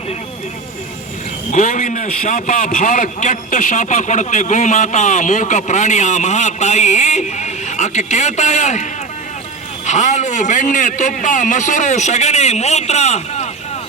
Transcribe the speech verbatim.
ಗೋವಿನ ಶಾಪ ಬಹಳ ಕೆಟ್ಟ ಶಾಪ ಕೊಡುತ್ತೆ. ಗೋಮಾತಾ ಮೂಕ ಪ್ರಾಣಿ, ಆ ಮಹಾ ತಾಯಿ ಆಕೆ ಕೇಳ್ತಾಯ, ಹಾಲು, ಬೆಣ್ಣೆ, ತುಪ್ಪ, ಮೊಸರು, ಸಗಣಿ, ಮೂತ್ರ